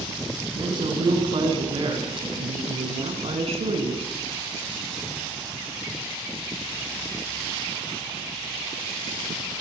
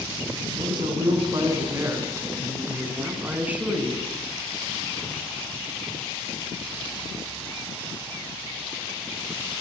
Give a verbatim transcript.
There's a real pleasure there in doing that, I assure you.